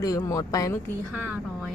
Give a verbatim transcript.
ดื่มหมดไปเมื่อกี้ห้าร้อย